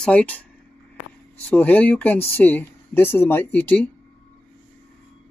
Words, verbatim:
site. So here you can see this is my E T.